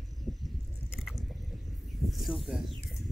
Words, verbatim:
Super.